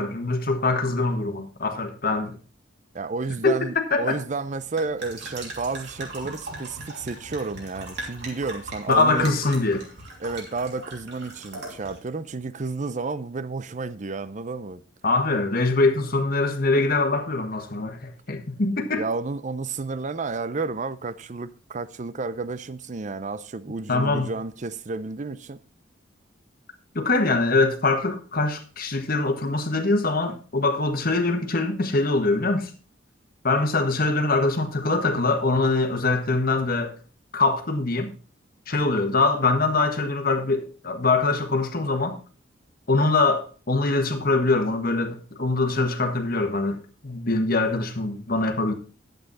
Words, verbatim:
Gündüz çok daha kızgınım duruma. Aferin ben de. Ya o yüzden o yüzden mesela e, şak- bazı şakaları spesifik seçiyorum yani. Çünkü biliyorum sen Daha da anlıyorsun. kızsın diye. Evet, daha da kızman için şey yapıyorum. Çünkü kızdığı zaman bu benim hoşuma gidiyor, anladın mı? Aferin. Rage Bait'in sonu neresi nereye gider Allah bilir ondan sonra. Ya onun onun sınırlarını ayarlıyorum abi. Kaç yıllık kaç yıllık arkadaşımsın yani. Az çok ucunu Tamam. bucağını kestirebildiğim için. Yok hayır yani evet farklı karşı kişiliklerin oturması dediğin zaman o bak o dışarıya dönük içerilik de şeyde oluyor biliyor musun? Ben mesela dışarıya dönük arkadaşıma takıla takıla onun hani özelliklerinden de kaptım diyeyim. Şey oluyor daha benden daha içeri dönük ar- bir, bir arkadaşla konuştuğum zaman onunla onunla iletişim kurabiliyorum. Onu böyle onu da dışarı çıkartabiliyorum. Hani benim diğer arkadaşımın bana yapabildiği.